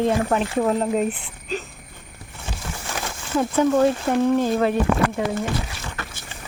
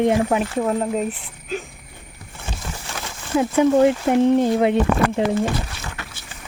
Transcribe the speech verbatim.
ാണ് പണിക്ക് പോകുന്നത് ഗൈസ്. അച്ഛൻ പോയിട്ട് തന്നെ ഈ വഴി ഇപ്പം തെളിഞ്ഞ്